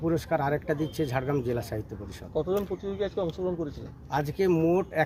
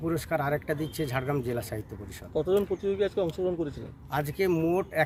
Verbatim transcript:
পুরস্কার আরেকটা দিচ্ছে ঝাড়গ্রাম জেলা সাহিত্য পরিষদ। কতজন প্রতিযোগী আজকে অংশগ্রহণ করেছিলেন? আজকে মোট